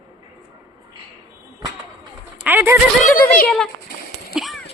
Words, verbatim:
अरे धर धर धर धर गेला